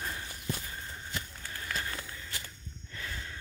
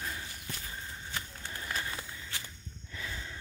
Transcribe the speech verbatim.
(no speech)